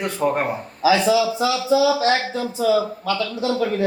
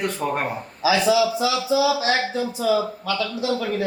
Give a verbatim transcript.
শখ আমার। আয় চাপ চাপ চাপ একদম চাপ, মাথা কিন্তু গরম করবি না।